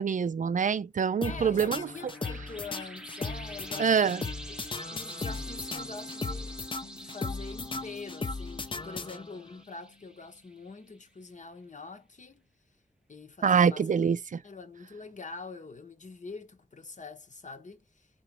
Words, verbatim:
mesmo, né? Então, é, o problema não foi... É, que eu gosto muito de cozinhar o nhoque e fazer ai, que massa delícia. caseiro, é muito legal, eu, eu me divirto com o processo, sabe?